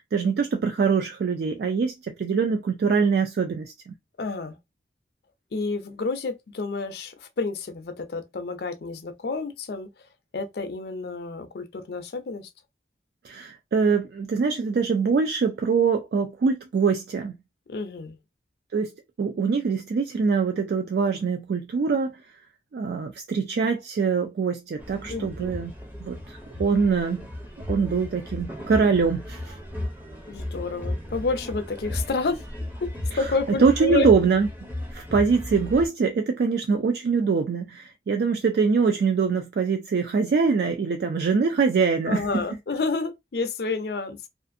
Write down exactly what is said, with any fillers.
Даже не то, что про хороших людей, а есть определенные культуральные особенности. Ага. И в Грузии, ты думаешь, в принципе, вот это вот помогать незнакомцам- это именно культурная особенность? Э, ты знаешь, это даже больше про, э, культ гостя. Мгм. То есть у у них действительно вот эта вот важная культура, а, встречать, э, гостя так, Мгм. чтобы вот он, э, он был таким королем. Здорово. Побольше бы таких стран с такой Это очень культурой. удобно. В позиции гостя это, конечно, очень удобно. Я думаю, что это не очень удобно в позиции хозяина или там жены хозяина. Ага. Есть свои нюансы.